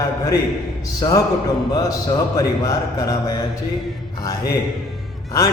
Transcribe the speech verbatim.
घरी सहकुटुंब सहपरिवार करावयाची आहे. आणि